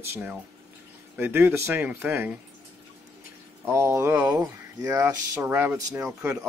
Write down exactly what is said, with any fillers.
snail. They do the same thing, although yes, a rabbit snail could